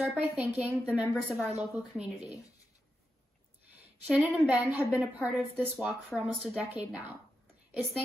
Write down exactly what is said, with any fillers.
Start by thanking the members of our local community. Shannon and Ben have been a part of this walk for almost a decade now. It's